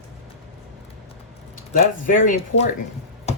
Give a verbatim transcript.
That's very important.